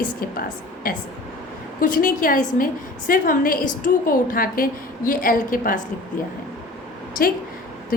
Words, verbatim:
इसके पास ऐसे, कुछ नहीं किया इसमें, सिर्फ हमने इस टू को उठा के ये एल के पास लिख दिया है। ठीक, तो